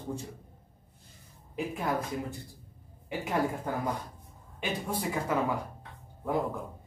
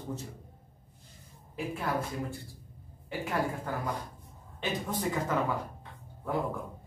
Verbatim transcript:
ku jiro cid ka hadashay ma jirto cid ka hadli kartana ma laha cid xusi kartana ma laha lama ogolo